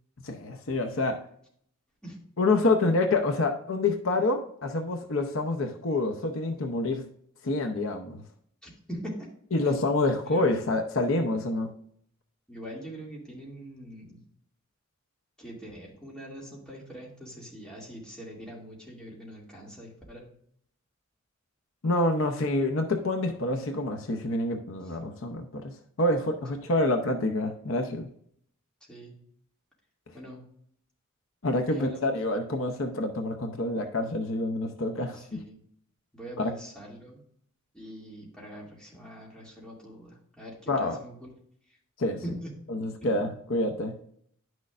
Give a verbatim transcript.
Sí, sí, o sea, uno solo tendría que, o sea, un disparo, hacemos, los usamos de escudo, solo tienen que morir cien digamos. Y los usamos de escudo y Pero sa- salimos, ¿o no? igual yo creo que tienen que tener como una razón para disparar. Entonces, si ya si se le tira mucho, yo creo que no alcanza a disparar. No, no, sí, no te pueden disparar así como así, si tienen que tener la razón, me parece. Oye, fue, fue chévere la plática, gracias. Sí. Bueno, Habrá que ahí pensar hablamos. igual cómo hacer para tomar control de la cárcel si donde nos toca. Sí. Voy a Va, pensarlo y para la próxima resuelvo tu duda. A ver qué otra se me va. ocurre. Sí, sí. Entonces queda, cuídate.